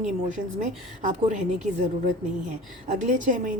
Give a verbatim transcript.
Emotions में आपको रहने की ज़रूरत नहीं है। अगले छः महीने